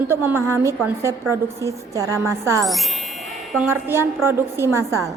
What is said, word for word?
Untuk memahami konsep produksi secara massal. Pengertian produksi massal.